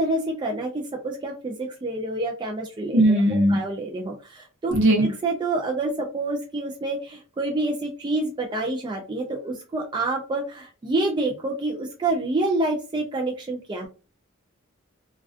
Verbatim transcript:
तरह से करना है कि सपोज़ कि आप फिज़िक्स ले रहे हो या केमिस्ट्री ले रहे हो या हुँ। बायो ले रहे हो। तो जी। फिज़िक्स है तो अगर सपोज़ कि उसमें कोई भी ऐसी चीज़ बताई जाती है तो उसको आप ये देखो कि उसका रियल लाइफ़ से कनेक्शन क्या